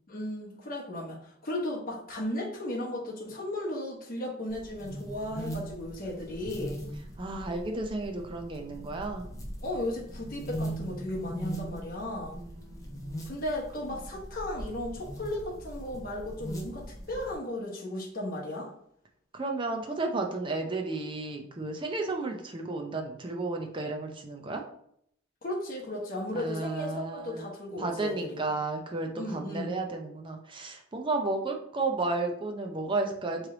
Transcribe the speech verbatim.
음, 그래, 그러면. 그래도 막 답례품 이런 것도 좀 선물로 들려 보내주면 좋아해가지고 요새 애들이. 아, 알기도 생일도 그런 게 있는 거야? 어, 요새 구디백 같은 거 되게 많이 한단 말이야. 근데 또 막 사탕 이런 초콜릿 같은 거 말고 좀 뭔가 특별한 거를 주고 싶단 말이야. 그러면 초대받은 애들이 그 생일 선물도 들고 온다, 들고 오니까 이런 걸 주는 거야? 그렇지, 그렇지. 아무래도 생일 선물도 다 아, 들고 오지, 애들이. 받으니까 그걸 또 응, 감내를 해야 응. 되는구나. 뭔가 먹을 거 말고는 뭐가 있을까?